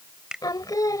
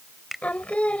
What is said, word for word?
I'm good.